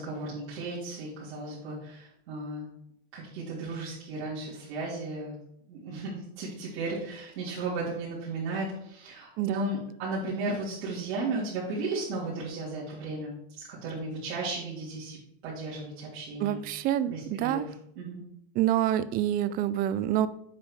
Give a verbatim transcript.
разговор не клеится, и, казалось бы, а, какие-то дружеские раньше связи те теперь ничего об этом не напоминает. Да. Ну, а, например, вот с друзьями у тебя появились новые друзья за это время, с которыми вы чаще видитесь и поддерживаете общение Вообще, без да, перерывов? Мгм. но и как бы, но